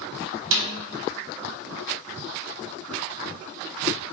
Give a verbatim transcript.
(no speech)